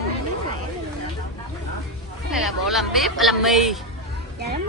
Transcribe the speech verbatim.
Này là bộ làm bếp, làm mì.